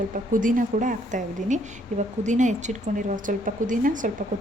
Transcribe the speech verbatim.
ಸ್ವಲ್ಪ ಪುದೀನ ಕೂಡ ಹಾಕ್ತಾ ಇದ್ದೀನಿ. ಇವಾಗ ಪುದೀನ ಹೆಚ್ಚಿಟ್ಕೊಂಡಿರೋ ಸ್ವಲ್ಪ ಪುದೀನ, ಸ್ವಲ್ಪ